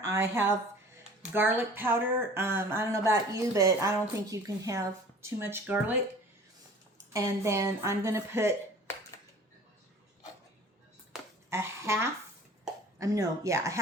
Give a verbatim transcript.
I have garlic powder. Um, I don't know about you, but I don't think you can have too much garlic. And then I'm going to put a half, um, no, yeah, a half.